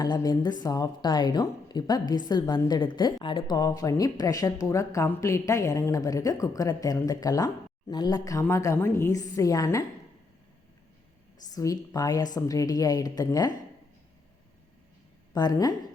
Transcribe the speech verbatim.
நல்லா வெந்து சாஃப்டாகிடும். இப்போ விசில் வந்தெடுத்து அடுப்பு ஆஃப் பண்ணி ப்ரெஷர் பூரா கம்ப்ளீட்டாக இறங்கின பிறகு குக்கரை திறந்துக்கலாம். நல்லா கம கமன் ஈஸியான ஸ்வீட் பாயாசம் ரெடியாக எடுத்துங்க. பாருங்கள்,